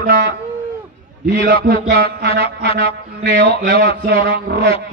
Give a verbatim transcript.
dilakukan anak-anak Neo lewat seorang rock.